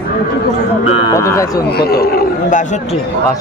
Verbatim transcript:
কত চাইছেন? কত? বাষট্টি।